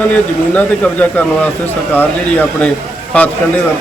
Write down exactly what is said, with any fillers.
ਜ਼ਮੀਨਾਂ ਤੇ ਕਬਜ਼ਾ ਕਰਨ ਵਾਸਤੇ ਸਰਕਾਰ ਜਿਹੜੀ ਆਪਣੇ ਹੱਥ ਕੰਡੇ